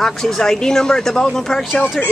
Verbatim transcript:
Oxy's I D number at the Baldwin Park Shelter